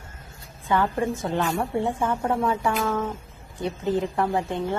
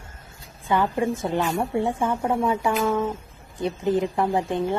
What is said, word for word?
சாப்பிடுன்னு சொல்லாமல் பிள்ளை சாப்பிட மாட்டான். எப்படி இருக்கான் பார்த்தீங்களா?